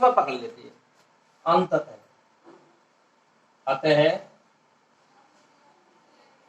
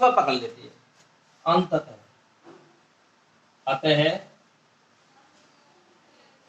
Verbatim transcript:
पकड़ लेती है अंततः। अतः